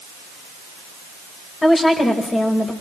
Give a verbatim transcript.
I wish I could have a sail in the